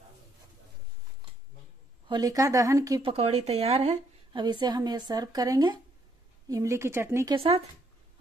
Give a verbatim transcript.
होलिका दहन की पकौड़ी तैयार है। अब इसे हम ये सर्व करेंगे इमली की चटनी के साथ।